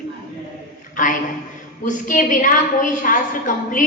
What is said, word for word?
आएगा। उसके बिना कोई शास्त्र कंप्लीट